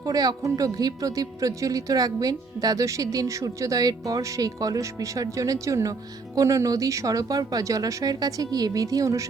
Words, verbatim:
করে অখণ্ড ঘি প্রদীপ প্রজ্বলিত রাখবেন। দ্বাদশীর দিন সূর্যোদয়ের পর সেই কলস বিসর্জনের জন্য কোনো নদী, সরোবর বা জলাশয়ের কাছে গিয়ে বিধি অনুসারে